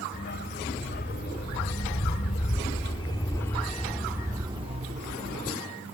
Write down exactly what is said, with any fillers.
(no speech)